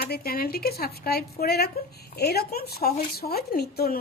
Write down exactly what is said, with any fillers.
আমাদের চ্যানেলটিকে সাবস্ক্রাইব করে রাখুন। এইরকম সহজ সহজ নিত্য